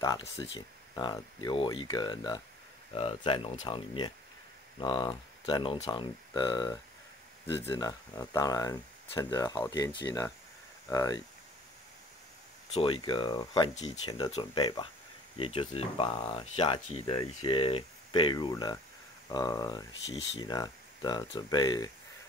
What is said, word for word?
大的事情啊，留我一个人呢，呃，在农场里面。那在农场的日子呢，呃，当然趁着好天气呢，呃，做一个换季前的准备吧，也就是把夏季的一些被褥呢，呃，洗洗呢，的准备